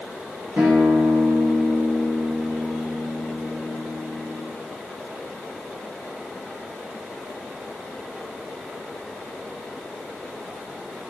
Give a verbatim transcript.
(no speech)